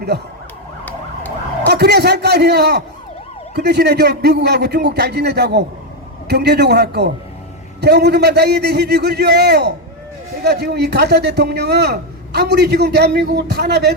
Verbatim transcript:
아, 그래야 살 거 아니야. 그 대신에 저 미국하고 중국 잘 지내자고 경제적으로 할 거. 제가 무슨 말 다 이해되시지, 그러죠? 그러니까 지금 이 가사 대통령은 아무리 지금 대한민국을 탄압해도